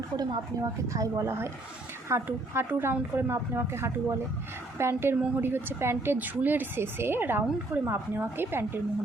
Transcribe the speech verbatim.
করে মাপ নেওয়াকে থাই বলা হয়। হাঁটু হাঁটু রাউন্ড করে মাপ নেওয়াকে হাঁটু বলে। প্যান্টের মোহরি হচ্ছে প্যান্টের ঝুলের শেষে রাউন্ড করে মাপ নেওয়াকে প্যান্টের মোহরি